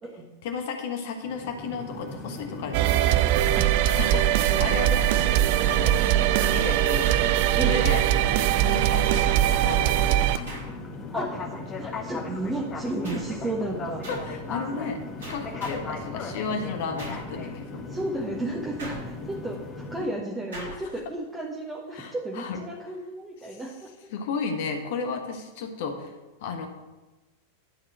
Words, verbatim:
手羽先の先の先のとこって細いとこある。塩味のラーメン。そうだよね。なんかさ、ちょっと深い味だよね。ちょっといい感じの、ちょっとリッチな感じみたいな。すごいね。これは私ちょっとあの。